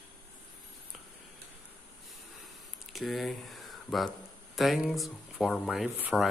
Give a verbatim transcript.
Okay, but thanks for my friend.